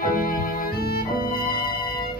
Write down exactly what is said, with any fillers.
(no speech)